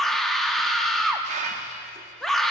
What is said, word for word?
(no speech)